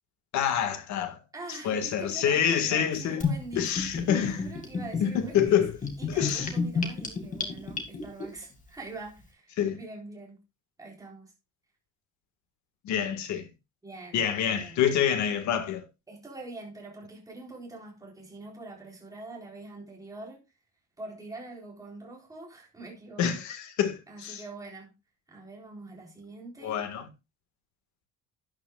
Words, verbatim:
Ah, está. Ah, Puede ser. estoy Sí, sí, relativo, sí. Wendy's. Te lo juro que iba a decir Wendy's y pensé un poquito más y dije, bueno, no, Starbucks. Ahí va. Sí. Bien, bien. Ahí estamos. Bien, sí. Bien, Bien, bien. bien. Tuviste bien ahí, rápido. Estuve bien, pero porque esperé un poquito más, porque si no, por apresurada la vez anterior, por tirar algo con rojo, me equivoqué. Así que bueno, a ver, vamos a la siguiente. Bueno,